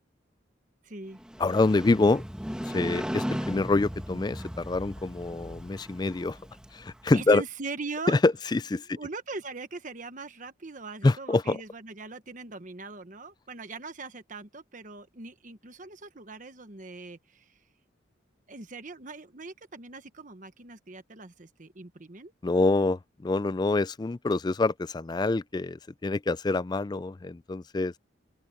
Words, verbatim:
Sí. Ahora donde vivo, se este primer rollo que tomé se tardaron como mes y medio en ¿Es dar en serio? sí, sí, sí. Uno pensaría que sería más rápido, así como que No. dices, bueno, ya lo tienen dominado, ¿no? Bueno, ya no se hace tanto, pero ni incluso en esos lugares donde ¿En serio? ¿No hay no hay que también así como máquinas que ya te las, este, imprimen? No, no, no, no, es un proceso artesanal que se tiene que hacer a mano, entonces